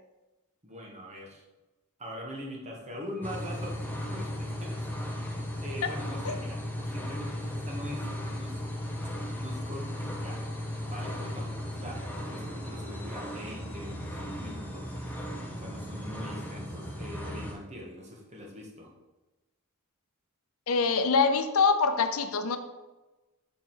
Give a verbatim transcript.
Bueno, a ver. Ahora me limitaste aún más las opciones. eh, bueno, no sé, mira. Esta no es, no es por tocar. Vale, entonces la respuesta es cuando son muy extensos. Eh, Vampiro, no sé si te la has visto. Eh, la he visto por cachitos, ¿no?